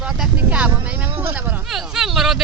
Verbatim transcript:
A technikában megy, meg hol nem maradtam?